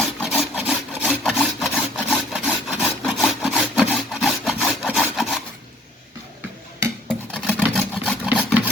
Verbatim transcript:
(no speech)